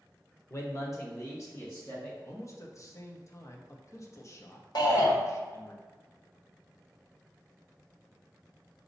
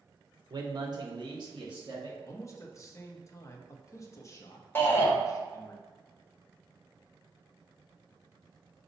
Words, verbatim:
When Bunting leaves, he is stepping... Almost at the same time, a pistol shot flashed and